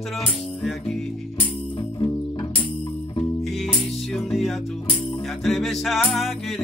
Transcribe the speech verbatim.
kilómetros de aquí. Y si un día tú te atreves a querer